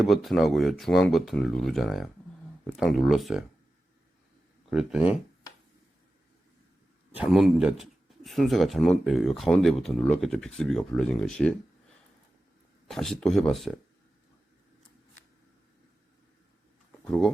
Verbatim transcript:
버튼하고요 중앙 버튼을 누르잖아요. 딱 눌렀어요. 그랬더니 잘못 이제 순서가 잘못 요 가운데부터 눌렀겠죠. 빅스비가 불러진 것이. 다시 또 해봤어요. 그리고